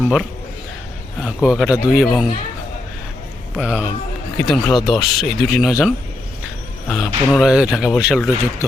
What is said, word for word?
নম্বর, কুয়াকাটা দুই এবং কীর্তনখোলা দশ এই দুটি নৌযান পুনরায় ঢাকা বরিশাল রুটে যুক্ত